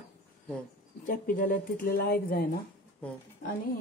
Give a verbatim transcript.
त्या पिजाला तिथले लायक जायना आणि